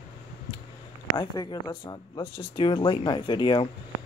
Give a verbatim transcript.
I figured let's not let's just do a late night video.